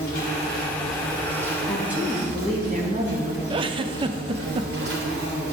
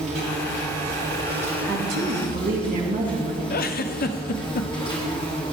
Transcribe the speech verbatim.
I do not believe their mother would.